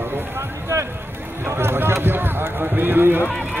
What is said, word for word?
Gracias a